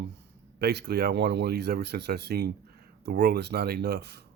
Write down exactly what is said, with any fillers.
Basically, I wanted one of these ever since I seen The World Is Not Enough.